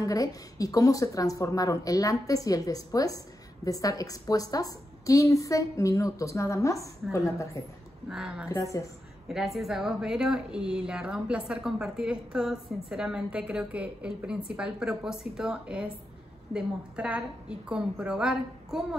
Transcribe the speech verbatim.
sangre y cómo se transformaron el antes y el después de estar expuestas quince minutos nada más nada con la tarjeta. Nada más. Gracias. Gracias a vos, Vero, y la verdad un placer compartir esto. Sinceramente creo que el principal propósito es demostrar y comprobar cómo